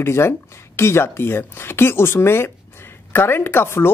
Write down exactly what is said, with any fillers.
design की जाती है कि उसमें करंट का फ्लो